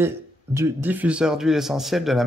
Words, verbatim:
du diffuseur d'huile essentielle de la